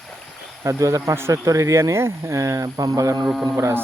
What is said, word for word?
আর দু হাজার পাঁচশো হেক্টর এরিয়া নিয়ে পাম বাগান রোপণ করা আছে।